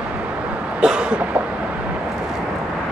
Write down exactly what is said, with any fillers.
(no speech)